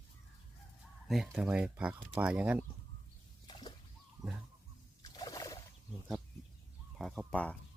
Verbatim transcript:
เนี่ยทำไมพาเข้าป่าอย่างนั้นนะนี่ครับพาเข้าป่า